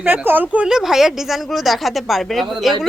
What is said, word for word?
আপনারা কল করলে ভাইয়ার ডিজাইনগুলো দেখাতে পারবেন। এগুলো